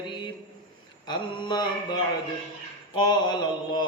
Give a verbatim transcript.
أما بعد قال الله